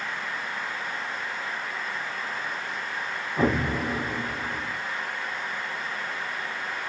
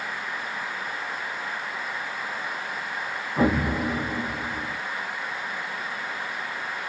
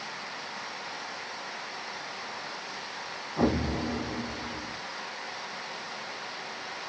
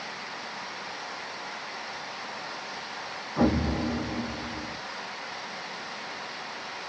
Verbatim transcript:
(no speech)